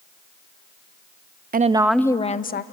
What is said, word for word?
and anon he ransacked